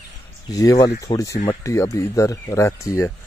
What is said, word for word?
ये वाली थोड़ी सी मट्टी अभी इधर रहती है।